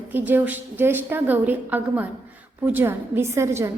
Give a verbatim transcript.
की ज्येष्ठ गौरी आगमन, पूजन, विसर्जन